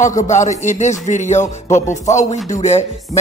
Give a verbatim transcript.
talk about it in this video. But before we do that,